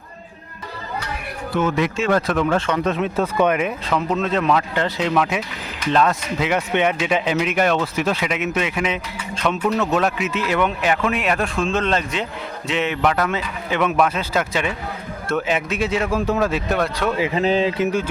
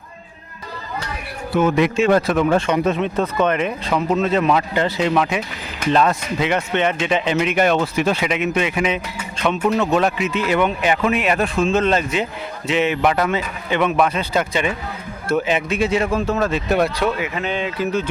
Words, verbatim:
তো দেখতেই পাচ্ছ তোমরা সন্তোষ মিত্র স্কোয়ারে সম্পূর্ণ যে মাঠটা, সেই মাঠে লাস ভেগাস স্কোয়ার যেটা আমেরিকায় অবস্থিত, সেটা কিন্তু এখানে সম্পূর্ণ গোলাকৃতি এবং এখনই এত সুন্দর লাগছে যে বাটামে এবং বাঁশের স্ট্রাকচারে। তো একদিকে যেরকম তোমরা দেখতে পাচ্ছ এখানে কিন্তু